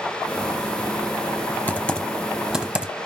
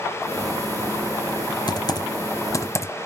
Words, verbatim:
(no speech)